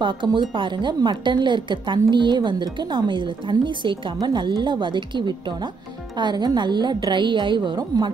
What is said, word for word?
பார்க்கும்போது பாருங்கள் மட்டனில் இருக்க தண்ணியே வந்திருக்கு. நாம் இதில் தண்ணி சேர்க்காமல் நல்லா வதக்கி விட்டோன்னா பாருங்கள் நல்லா ட்ரை ஆகி வரும்.